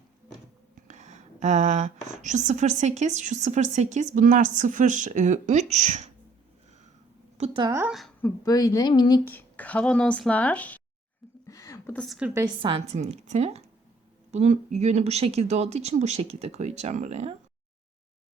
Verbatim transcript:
Ee, şu sıfır sekiz, şu sıfır sekiz, bunlar sıfır üç. Bu da böyle minik kavanozlar. Bu da sıfır beş santimlikti. Bunun yönü bu şekilde olduğu için bu şekilde koyacağım buraya.